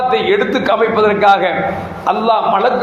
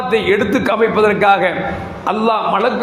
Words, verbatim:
எடுத்து காமிப்பதற்காக அல்லாஹ்